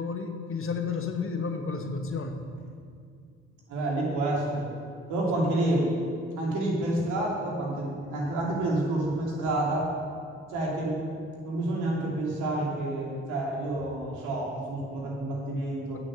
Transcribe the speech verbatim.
che gli sarebbero serviti proprio in quella situazione. Allora, lì può essere. Dopo anche lì, anche lì per strada, anche, anche per il discorso per strada, cioè che non bisogna anche pensare che, cioè io so, sono un sport da combattimento,